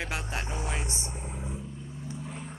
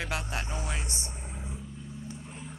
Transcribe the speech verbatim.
About that noise.